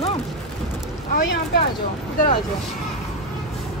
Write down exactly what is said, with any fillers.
आओ यहाँ पे आ जाओ, इधर आ जाओ।